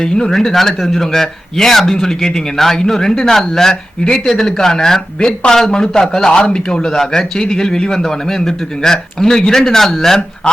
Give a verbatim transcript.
இன்னும் ரெண்டு நாள்ல தெரிஞ்சிருங்க. ஏன் அப்படின்னு சொல்லி கேட்டீங்கன்னா, இன்னும் ரெண்டு நாள்ல இடைத்தேர்தலுக்கான வேட்பாளர் மனு தாக்கல் ஆரம்பிக்க உள்ளதாக செய்திகள் வெளிவந்த வண்ணமே இருந்துட்டு இருக்குங்க. இன்னும் இரண்டு நாள்ல